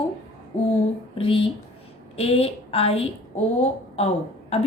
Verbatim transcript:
उ री ए आई ओ औ। अभी